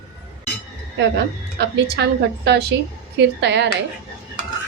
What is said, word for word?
बघा आपली छान घट्ट अशी खीर तयार आहे.